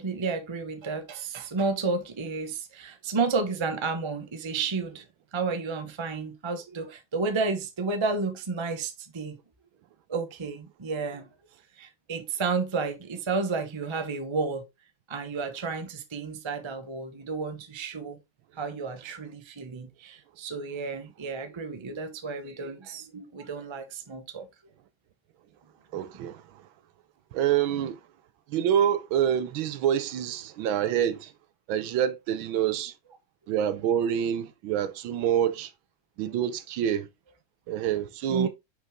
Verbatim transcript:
Completely agree with that. Small talk is small talk is an armor, is a shield. How are you? I'm fine. How's the the weather is the weather looks nice today. Okay, yeah. It sounds like it sounds like you have a wall and you are trying to stay inside that wall. You don't want to show how you are truly feeling. So yeah, yeah, I agree with you. That's why we don't we don't like small talk. Okay. Um, you know, um, these voices in our head are usually telling us we are boring, we are too much, they don't care. um So